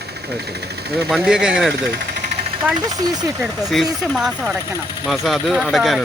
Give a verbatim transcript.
വണ്ടിയൊക്കെ എങ്ങനെ എടുത്തത്? വണ്ടി സി സി ഇട്ട് എടുത്തു. സി സി മാസം അടയ്ക്കണം. മാസം അത് അടയ്ക്കാനുണ്ട്.